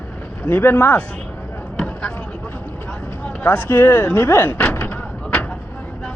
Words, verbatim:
নিবেন মাছ? কাজকি নিবেন?